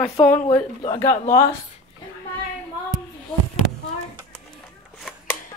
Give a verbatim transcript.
My phone was, got lost.